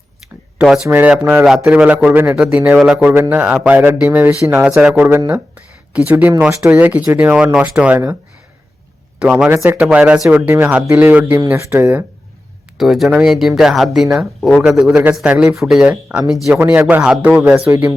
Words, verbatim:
Torch মেরে আপনারা রাতের বেলা করবেন, এটা দিনের বেলা করবেন না। আর পায়রার ডিমে বেশি নাড়াচাড়া করবেন না, কিছু ডিম নষ্ট হয়ে যায়, কিছু ডিম আবার নষ্ট হয় না। তো আমার কাছে একটা পায়রা আছে, ওর ডিমে হাত দিলেই ওর ডিম নষ্ট হয়ে যায়, তো এর জন্য আমি এই ডিমটায় হাত দিই না। ওর কাছে ওদের কাছে থাকলেই ফুটে যায়, আমি যখনই একবার হাত দেবো ব্যাস ওই ডিম